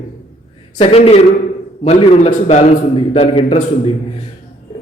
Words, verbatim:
Second year మళ్ళీ రెండు లక్షలు బ్యాలెన్స్ ఉంది, దానికి ఇంట్రెస్ట్ ఉంది.